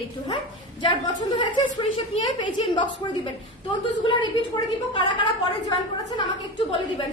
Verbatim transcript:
একটু হ্যাঁ যার পছন্দ হয়েছে স্ক্রিনশট নিয়ে পেজে ইনবক্স করে দিবেন। তন্তুজগুলো রিপিট করে দিব, কারা কারা পরে জয়েন করেছেন আমাকে একটু বলে দিবেন।